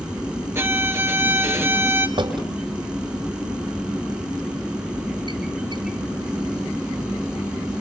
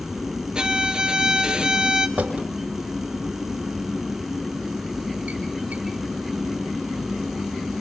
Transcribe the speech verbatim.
(no speech)